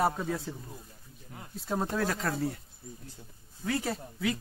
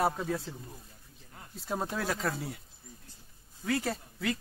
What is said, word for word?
आपका भी ऐसे घूमो, इसका मतलब ये लकड़ नहीं है, वीक है, वीक